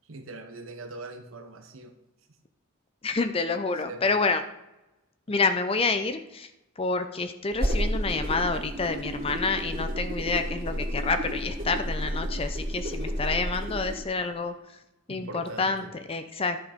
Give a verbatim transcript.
Literalmente tenga toda la información. Te lo juro. Pero Tremendo. bueno, mira, me voy a ir porque estoy recibiendo una llamada ahorita de mi hermana y no tengo idea qué es lo que querrá, pero ya es tarde en la noche, así que si me estará llamando ha de ser algo Importante. importante. Exacto.